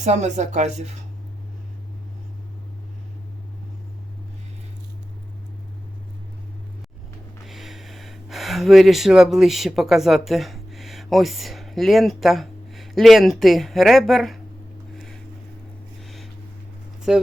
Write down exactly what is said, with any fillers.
саме заказів. Вирішила ближче показати. Ось лента, ленти ребер.